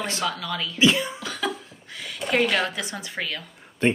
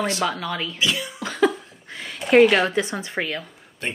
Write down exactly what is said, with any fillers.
only bought naughty. Here you go. This one's for you.